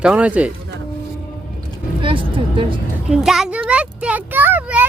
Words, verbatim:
কেমন হয়েছে?